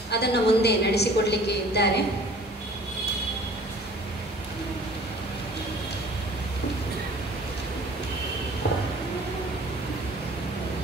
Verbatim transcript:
ಅದನ್ನು ಮುಂದೆ ನಡೆಸಿಕೊಡಲಿಕ್ಕೆ ಇದ್ದಾರೆ.